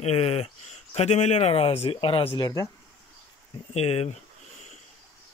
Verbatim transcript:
e, kademeli arazi arazilerde e,